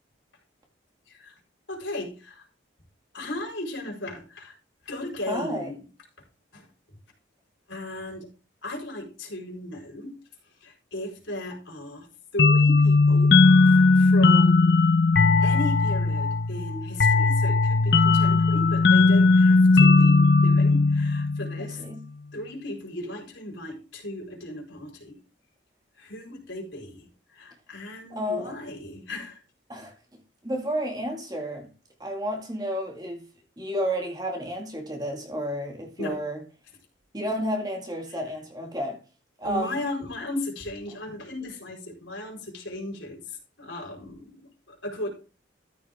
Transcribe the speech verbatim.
Okay. Hi, Jennifer. Got a Hi. game, and I'd like to know if there are three people from any period in history, so it could be contemporary, but they don't have to be living for this. Okay. Three people you'd like to invite to a dinner party. Who would they be, and Um, why? Before I answer, I want to know if you already have an answer to this or if No. you're you don't have an answer, a set answer. Okay. My Um, an- my answer change. I'm indecisive. My answer changes um, according